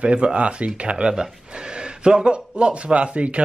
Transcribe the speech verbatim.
favourite R C car ever. So I've got lots of R C cars.